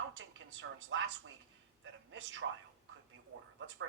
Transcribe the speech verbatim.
mounting concerns last week that a mistrial could be ordered. Let's break